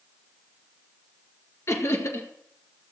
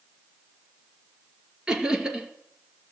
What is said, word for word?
(no speech)